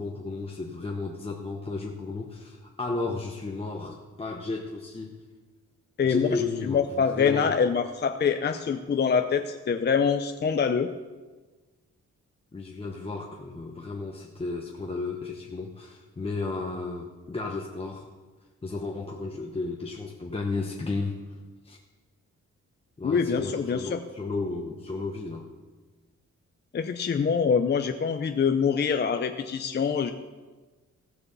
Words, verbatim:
pour nous, c'est vraiment des avantageux pour nous. Alors, je suis mort par Jet aussi. Et moi, je suis mort par Reyna. Elle m'a frappé un seul coup dans la tête. C'était vraiment scandaleux. Oui, je viens de voir que euh, vraiment c'était scandaleux, effectivement. Mais euh, garde l'espoir. Nous avons encore une, des, des chances pour gagner cette game. Là, oui, bien sûr, bien sûr. Sur nos, sur nos vies, là. Effectivement, euh, moi, j'ai pas envie de mourir à répétition.